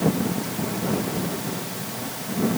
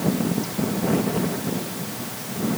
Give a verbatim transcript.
(no speech)